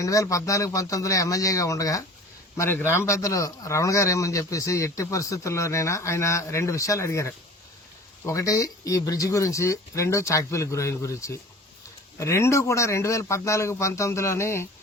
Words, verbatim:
రెండు వేల పద్నాలుగు పంతొమ్మిదిలో ఎమ్మెల్యేగా ఉండగా మరి గ్రామ పెద్దలు రమణ గారు ఏమని చెప్పేసి ఎట్టి పరిస్థితుల్లోనైనా ఆయన రెండు విషయాలు అడిగారు. ఒకటి ఈ బ్రిడ్జ్ గురించి, రెండు చాకిపల్లి గురైన గురించి. రెండు కూడా రెండు వేల పద్నాలుగు పంతొమ్మిదిలోని